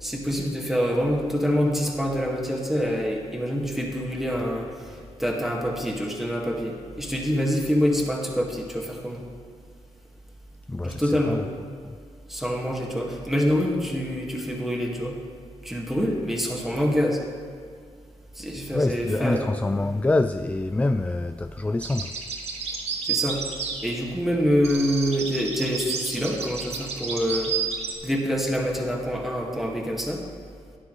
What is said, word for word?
C'est possible de faire vraiment totalement disparaître de la matière. Tu sais, euh, imagine que tu fais brûler un. T'as, t'as un papier, tu vois, je te donne un papier. Et je te dis, vas-y, fais-moi disparaître ce papier. Tu vas faire comment? Ouais, totalement. Sans le manger, tu vois. Imaginons même que tu, tu le fais brûler, tu vois. Tu le brûles, mais il se transforme en gaz. C'est, c'est, ouais, c'est, faire... il se transforme en gaz et même, euh, t'as toujours les cendres. C'est ça. Et du coup, même, euh, il y a ce souci-là. Comment tu vas faire pour euh, déplacer la matière d'un point A à un point B comme ça?